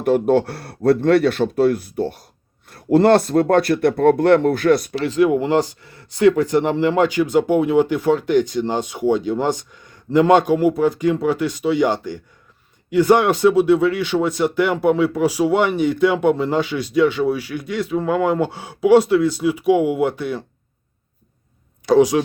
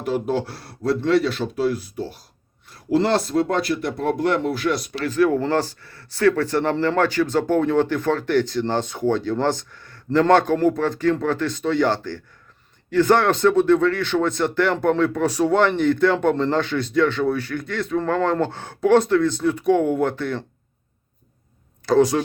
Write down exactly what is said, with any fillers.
одного ведмедя, щоб той здох. У нас, ви бачите, проблеми вже з призивом. У нас сипеться, нам нема чим заповнювати фортеці на Сході. У нас нема кому перед ким протистояти. І зараз все буде вирішуватися темпами просування і темпами наших здержуючих дій. Ми маємо просто відслідковувати, розумієте,